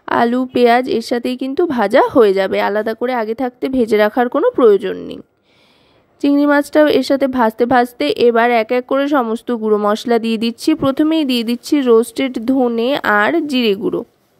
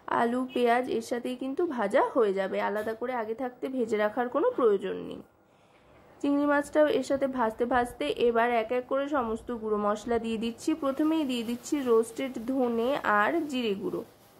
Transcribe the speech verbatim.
আলু পেঁয়াজ এর সাথেই কিন্তু ভাজা হয়ে যাবে, আলাদা করে আগে থাকতে ভেজে রাখার কোনো প্রয়োজন নেই। চিংড়ি মাছটাও এর সাথে ভাজতে ভাজতে এবার এক এক করে সমস্ত গুঁড়ো মশলা দিয়ে দিচ্ছি। প্রথমেই দিয়ে দিচ্ছি রোস্টেড ধনে আর জিরে গুঁড়ো।